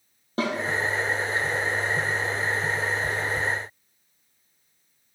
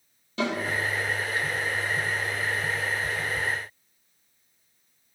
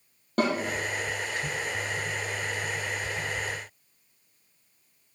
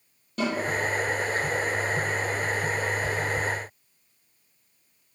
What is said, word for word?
(no speech)